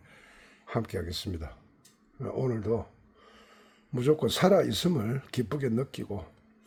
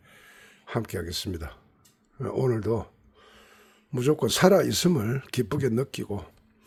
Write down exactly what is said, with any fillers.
함께 하겠습니다. 오늘도 무조건 살아있음을 기쁘게 느끼고